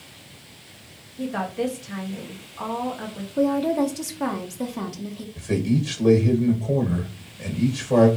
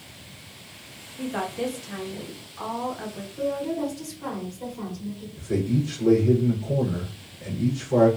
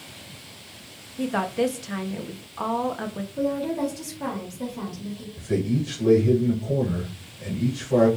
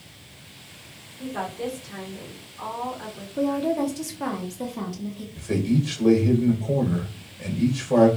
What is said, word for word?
He thought this time it was all up with... Boiardo thus describes the Fountain of Youth. They each lay hid in a corner, and each fired